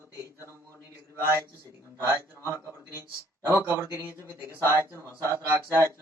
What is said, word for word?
नमो नीलग्रीवाय च श्रीकंठाय च नमः कपर्दिने नमः कपर्दिने च विदिकसाय च नमः सहस्राक्षाय च